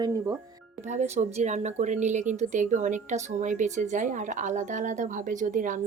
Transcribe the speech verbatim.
নিব। এভাবে সবজি রান্না করে নিলে কিন্তু দেখবে অনেকটা সময় বেঁচে যায়। আর আলাদা আলাদাভাবে যদি রান্না